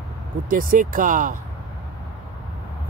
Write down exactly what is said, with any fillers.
kuteseka.